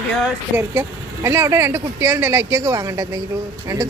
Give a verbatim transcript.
അല്ല അവിടെ രണ്ട് കുട്ടികളുടെ ലൈറ്റൊക്കെ വാങ്ങണ്ടെന്തെങ്കിലും രണ്ട്